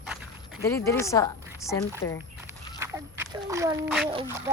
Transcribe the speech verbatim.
Diri diri sa center. Ito yun ni